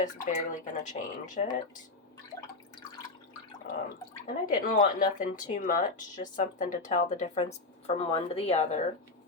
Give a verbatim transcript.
just barely going to change it. Um, and I didn't want nothing too much, just something to tell the difference from one to the other.